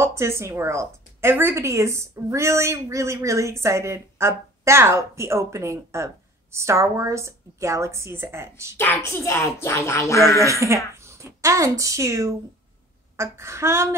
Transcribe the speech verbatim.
Walt Disney World. Everybody is really, really, really excited about the opening of Star Wars Galaxy's Edge. Galaxy's Edge, yeah, yeah, yeah. yeah, yeah, yeah. And to accommodate